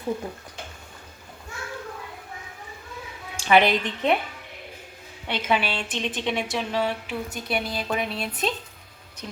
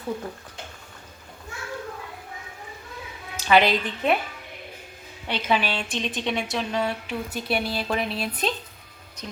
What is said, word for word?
ফুটুক। আর এইদিকে এখানে চিলি চিকেনের জন্য একটু চিকেন ইয়ে করে নিয়েছি।